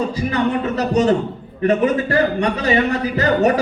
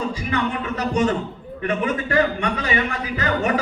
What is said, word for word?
சின்ன அமௌண்ட் இருந்தா போதும். இதை கொடுத்துட்டு மக்களை ஏமாத்திட்டு ஓட்ட